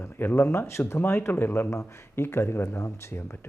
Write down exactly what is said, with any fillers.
എള്ളെണ്ണ, ശുദ്ധമായിട്ടുള്ള എള്ളെണ്ണ ഈ കാര്യങ്ങളെല്ലാം ചെയ്യാൻ പറ്റും.